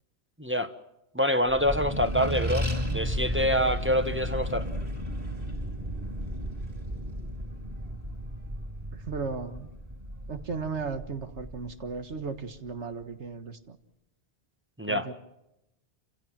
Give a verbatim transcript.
Ya. Bueno, igual no te vas a acostar tarde, bro. ¿De siete a qué hora te quieres acostar? Pero es que no me da tiempo a jugar con mis colegas. Eso es lo que es lo malo que tiene el resto. Ya.